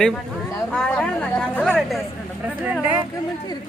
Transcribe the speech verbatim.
president